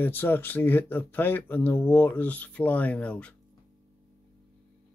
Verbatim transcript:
It's actually hit the pipe and the water's flying out.